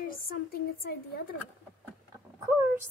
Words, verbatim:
There's something inside the other one. Of course.